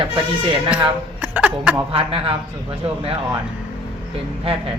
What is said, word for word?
ปฏิเสธนะครับผมหมอพัฒน์นะครับสุภโชคเนื้ออ่อนเป็นแพทย์แผน